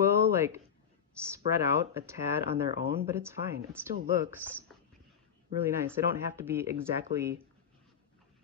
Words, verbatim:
will like spread out a tad on their own, but it's fine. It still looks really nice. They don't have to be exactly